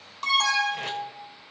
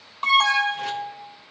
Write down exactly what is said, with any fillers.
(no speech)